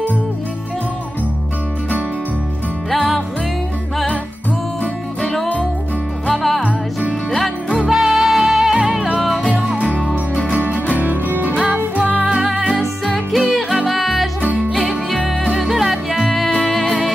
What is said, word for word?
La rumeur court et l'eau ravage la Nouvelle-Orléans. Ma foi, ce qui ravage les vieux de la vieille